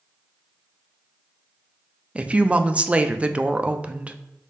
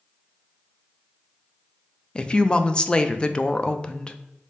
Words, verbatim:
A few moments later the door opened.